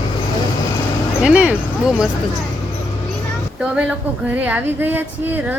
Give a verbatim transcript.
હે ને બહુ મસ્ત છે. તો અમે લોકો ઘરે આવી ગયા છીએ.